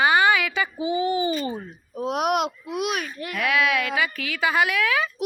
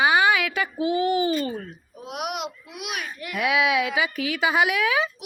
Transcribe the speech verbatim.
এটা কুল। ও কুল, হ্যাঁ এটা কি তাহলে?